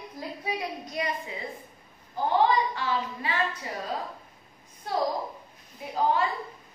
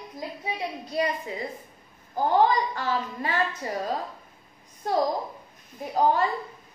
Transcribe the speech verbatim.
liquid and gases all are matter, so they all